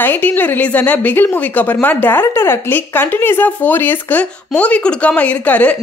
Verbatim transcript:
நைன்டீன்ல release ஆன பிகில் மூவிக்கு அப்புறமா டைரக்டர் அட்லி கண்டினியூஸா ஃபோர் இயர்ஸ்க்கு மூவி கொடுக்காம இருக்காரு.